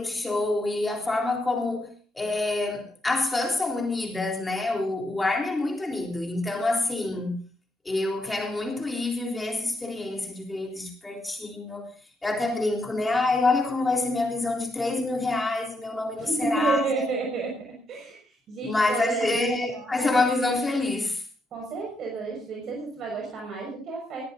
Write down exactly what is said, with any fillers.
show e a forma como é, as fãs são unidas, né? O, o Army é muito unido. Então, assim, eu quero muito ir viver essa experiência de ver eles de pertinho. Eu até brinco, né? Ai, olha como vai ser minha visão de três mil reais, meu nome no Serasa. Gente, mas vai ser, vai ser uma visão feliz. Com certeza, gente, você vai gostar mais do que a festa.